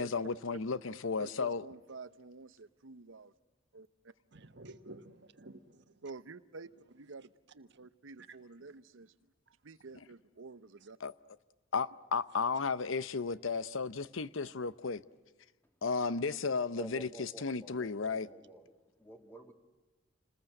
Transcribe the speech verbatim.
Depends on which one you're looking for. So twenty-five twenty-one said prove all. So if you say you got to prove, First Peter four and eleven says, speak as the oracles of God. Uh, I, I I don't have an issue with that. So just peep this real quick. Um, this uh Leviticus twenty-three, right? What what, what,